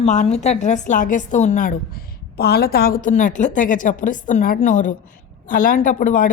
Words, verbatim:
Manvitha dress లాగేస్తూ ఉన్నాడు. పాలు తాగుతున్నట్లు తెగ చప్పరిస్తున్నాడు నోరు. అలాంటప్పుడు వాడు